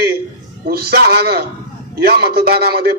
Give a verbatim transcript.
उत्साहानं या मतदानामध्ये